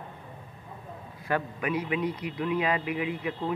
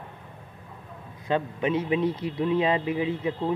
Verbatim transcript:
सब बनी बनी की दुनिया बिगड़ी का कौन